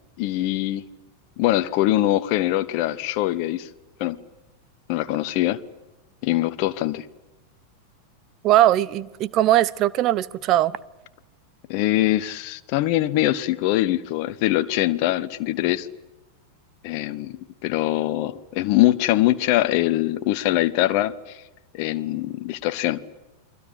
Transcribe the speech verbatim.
Y bueno, descubrí un nuevo género que era shoegaze. Yo no, no la conocía y me gustó bastante. Wow, ¿y, y, y cómo es? Creo que no lo he escuchado. Es, también es medio psicodélico, es del ochenta, el ochenta y tres, eh, pero es mucha, mucha, el, usa la guitarra en distorsión.